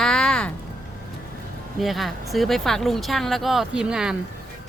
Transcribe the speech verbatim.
เนี่ยค่ะซื้อไปฝากลุงช่างแล้วก็ทีมงาน